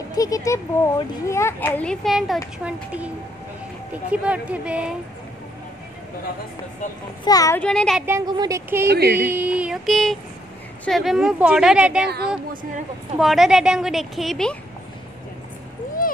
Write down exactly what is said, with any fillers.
एठी केते बढ़िया एलिफेंट अछंती देखि पठिबे सो आउ जने दादा को मु देखेबी ओके सो एबे मु बड़ दादा को बड़ दादा को देखेबी